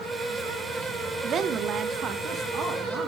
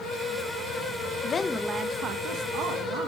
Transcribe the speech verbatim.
Then the lad talked us all wrong.